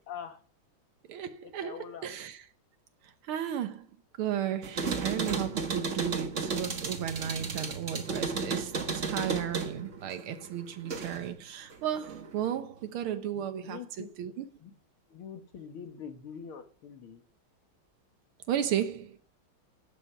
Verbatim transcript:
Ah, Ikaola. Ah, gosh, I don't know how people do it to work overnight and all the rest. It's tiring. Like it's literally tiring. Well, well, we gotta do what we have to do. You till the break during your school days. What do you say?